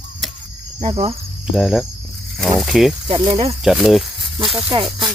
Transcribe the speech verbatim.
ได้ปะได้แล้วโอเคจัดเลยเด้อจัดเลยมันก็ไก่